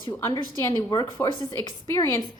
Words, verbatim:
to understand the workforce's experience